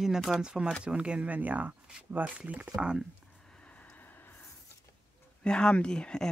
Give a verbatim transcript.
in eine Transformation gehen? Wenn ja, was liegt an? Wir haben die